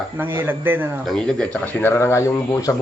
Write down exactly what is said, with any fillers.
Nangilag din, ano? Nangilag din, tsaka sinara na nga yung buo sa